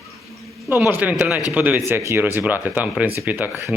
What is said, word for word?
Ну, можете в інтернеті подивитися, як її розібрати. Там, в принципі, так